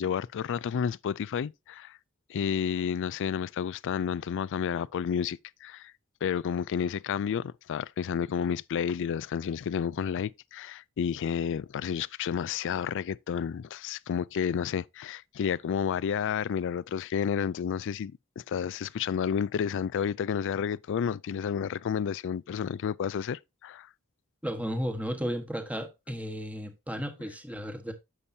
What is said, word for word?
Llevo harto rato con Spotify y no sé, no me está gustando, entonces me voy a cambiar a Apple Music. Pero como que en ese cambio estaba revisando como mis playlists, las canciones que tengo con like y dije, parce, yo escucho demasiado reggaetón, entonces como que no sé, quería como variar, mirar otros géneros, entonces no sé si estás escuchando algo interesante ahorita que no sea reggaetón o tienes alguna recomendación personal que me puedas hacer. Hola Juanjo, no, todo bien por acá. Eh, pana, pues la verdad.